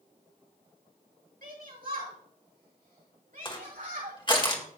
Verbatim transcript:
Leave me alone! Leave me alone!